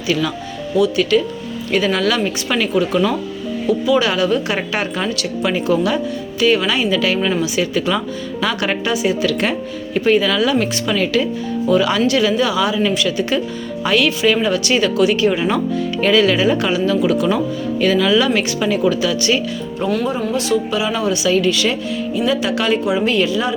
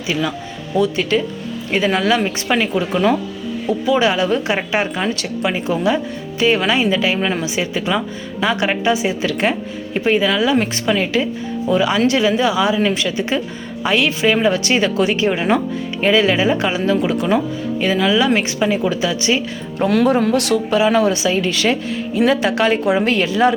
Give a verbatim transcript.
ஊற்றிடலாம். ஊற்றிட்டு இதை நல்லா மிக்ஸ் பண்ணி கொடுக்கணும். உப்போட அளவு கரெக்டாக இருக்கான்னு செக் பண்ணிக்கோங்க. தேவைன்னா இந்த டைமில் நம்ம சேர்த்துக்கலாம். நான் கரெக்டாக சேர்த்துருக்கேன். இப்போ இதை நல்லா மிக்ஸ் பண்ணிவிட்டு ஒரு அஞ்சுலேருந்து ஆறு நிமிஷத்துக்கு ஐ ஃப்ளேமில் வச்சு இதை கொதிக்க விடணும். இடையில இடையில கலந்தும் கொடுக்கணும். இதை நல்லா மிக்ஸ் பண்ணி கொடுத்தாச்சு. ரொம்ப ரொம்ப சூப்பரான ஒரு சைட் டிஷ்ஷு. இந்த தக்காளி குழம்பு எல்லாருக்கும்